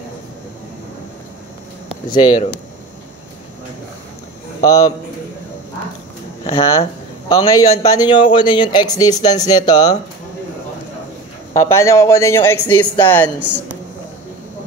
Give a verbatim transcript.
Zero. Uh, ha? O ngayon, paano nyo kukunin yung x distance nito? O, paano kukunin yung x distance?